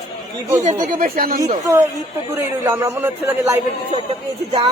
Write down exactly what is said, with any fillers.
ঈদের থেকে বেশি আনন্দ। ঈদ তো ঈদ তো দূরেই রইল, আমরা মনে হচ্ছে জানি লাইভের কিছু একটা পেয়েছি যা